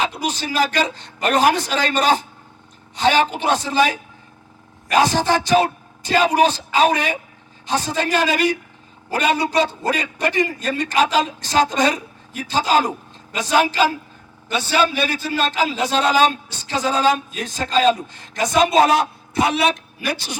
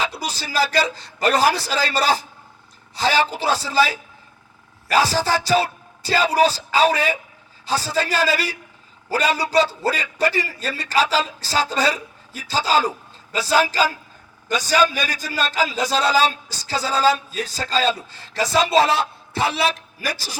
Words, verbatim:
ቅዱስ ሲናገር በዮሐንስ ራእይ ምዕራፍ ሃያ ቁጥር አስር ላይ ያሳታቸው ዲያብሎስ አውሬ ሐሰተኛ ነቢይ ወዳሉበት ወደ በድን የሚቃጠል እሳት ባህር ይተጣሉ። በዛን ቀን በዛም ሌሊትና ቀን ለዘላለም እስከ ዘላለም ይሰቃያሉ። ከዛም በኋላ ታላቅ ነጭ